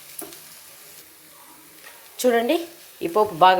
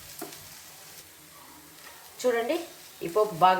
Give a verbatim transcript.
చూడండి ఈ పోపు బాగా